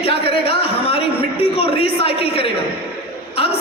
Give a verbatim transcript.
क्या करेगा, हमारी मिट्टी को रिसाइकिल करेगा। अब